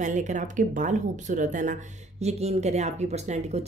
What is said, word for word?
लेकर आपके बाल खूबसूरत है ना, यकीन करें आपकी पर्सनैलिटी को